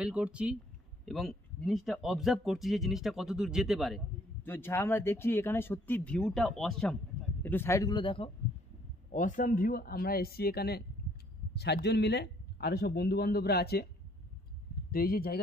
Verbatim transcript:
Fail করছি এবং জিনিসটা অবজার্ভ করছি যে জিনিসটা কত দূর যেতে পারে। তো যা আমরা দেখছি এখানে সত্যি ভিউটা অসাম, একটু সাইডগুলো দেখো, অসাম ভিউ। আমরা এসছি এখানে সাতজন মিলে, আরও সব বন্ধুবান্ধবরা আছে। তো এই যে জায়গা